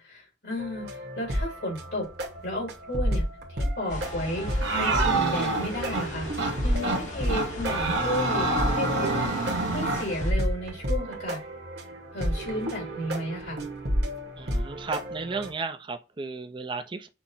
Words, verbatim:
อา แล้วถ้าฝนตก แล้วเอากล้วยเนี่ยที่ปอกไว้ไปส่งแดดไม่ได้ล่ะคะ ยังมีวิธีถนอมกล้วยให้มันไม่เสียเร็วในช่วงอากาศ เอ่อ ชื้นแบบนี้ไหมอะคะ? อืม ครับ ในเรื่องเนี้ยอะครับ คือเวลาที่ ฝ